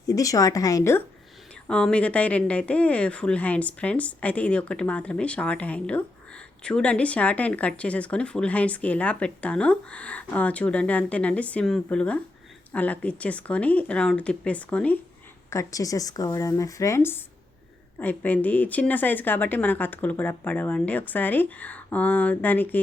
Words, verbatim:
ఇది short hand, మిగతాయి రెండు అయితే ఫుల్ హ్యాండ్స్ ఫ్రెండ్స్. అయితే ఇది ఒకటి మాత్రమే షార్ట్ హ్యాండ్. చూడండి షార్ట్ హ్యాండ్ కట్ చేసేసుకొని ఫుల్ హ్యాండ్స్కి ఎలా పెడతానో చూడండి. అంతేనండి, సింపుల్గా అలా ఇచ్చేసుకొని రౌండ్ తిప్పేసుకొని కట్ చేసేసుకోవడమే ఫ్రెండ్స్. అయిపోయింది. చిన్న సైజు కాబట్టి మనకు అతుకులు కూడా పడవండి. ఒకసారి దానికి